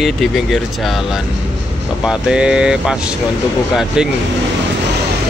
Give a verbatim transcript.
di pinggir jalan, tepatnya pas ron tuku gading